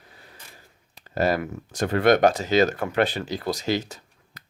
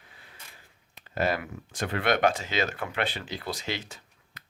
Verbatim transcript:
Um, so if we revert back to here, that compression equals heat,